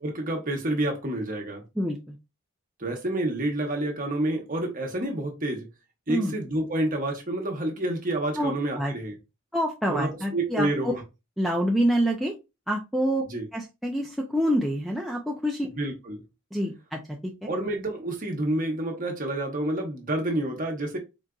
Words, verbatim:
Work का pressure भी आपको मिल जाएगा। बिल्कुल। तो ऐसे में लीड लगा लिया कानों में और ऐसा नहीं बहुत तेज, एक हुँ। से दो पॉइंट आवाज़ पे मतलब हल्की-हल्की आवाज़ कानों में सॉफ्ट आती आवाज़ रहे सॉफ्ट और आवाज़ आप उसमें ताकि खोए आपको रहो। लाउड भी ना लगे, आपको जी, कह सकते हैं कि सुकून दे, है ना? आपको खुशी बिल्कुल। जी, अच्छा ठीक है। और मैं एकदम उसी धुन में एकदम अपना चला जाता हूँ मतलब दर्द नहीं होता जैसे